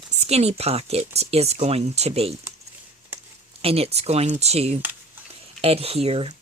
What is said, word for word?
skinny pocket is going to be. And it's going to adhere